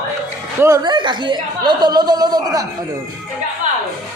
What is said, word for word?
Turun deh kaki. Lutut, lutut, lutut. Aduh.